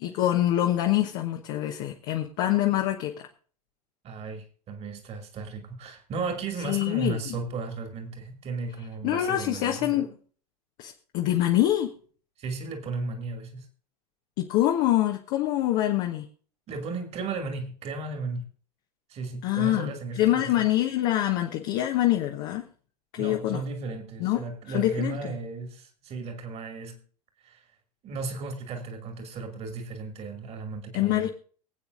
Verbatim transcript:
y con longaniza muchas veces, en pan de marraqueta. Ay, también está, está rico. No, aquí es más como una Sí. sopa realmente. Tiene como No, no, base no, de si se maní. hacen de maní. Sí, sí, le ponen maní a veces. ¿Y cómo? ¿Cómo va el maní? Le ponen crema de maní, crema de maní. Sí, sí, con eso le Ah, hacen estas crema de pastas. maní y la mantequilla de maní, ¿verdad? Que yo No, son conozco. diferentes. La, ¿No? ¿Son la crema diferentes? es, sí, la crema es, no sé cómo explicarte la contextura, pero es diferente a, la a la Es mantequilla. más,